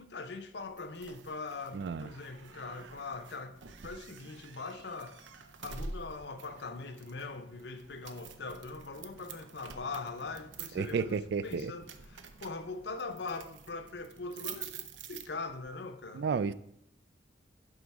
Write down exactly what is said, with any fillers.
Muita gente fala pra mim, pra, ah. por exemplo, cara, fala, cara, faz o seguinte, baixa, aluga um apartamento meu, em vez de pegar um hotel, por exemplo, aluga um apartamento na Barra lá, e depois você vê, eu fico pensando, porra, voltar da Barra pra, pra, pro outro lado é complicado, né não, cara? Não, isso.